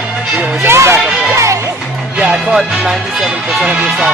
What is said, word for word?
He always has a backup plan. Yeah, I caught ninety-seven percent of your songs.